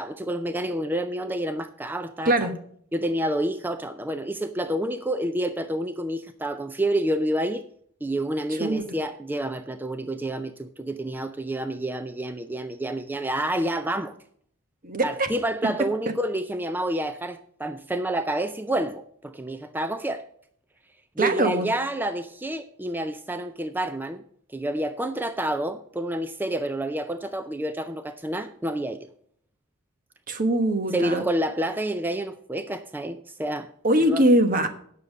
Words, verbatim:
mucho con los mecánicos, porque no era mi onda y eran más cabros, estaba claro. chata. Yo tenía dos hijas, otra onda. Bueno, hice el plato único, el día del plato único mi hija estaba con fiebre, yo no iba a ir, y llegó una amiga Chuta. y me decía, llévame al plato único, llévame, tú, tú que tenías auto, llévame, llévame, llévame, llévame, llévame, llévame, ah, ya, vamos. Partí para el plato único, le dije a mi mamá, voy a dejar esta enferma la cabeza y vuelvo, porque mi hija estaba con fiebre. Claro. Y allá la dejé y me avisaron que el barman, que yo había contratado, por una miseria, pero lo había contratado porque yo de trabajo no cacho nada, no había ido. Chuta. Se vino con la plata y el gallo no fue, ¿cachai? O sea... Oye, no... ¿qué va?